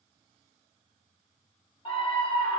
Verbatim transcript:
(no speech)